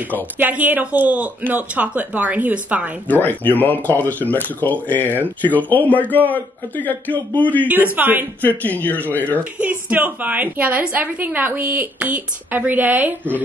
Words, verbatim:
Mexico. Yeah, he ate a whole milk chocolate bar and he was fine. You're right. Your mom called us in Mexico and she goes, oh my God, I think I killed Booty. He was fine. fifteen years later. He's still fine. Yeah, that is everything that we eat every day.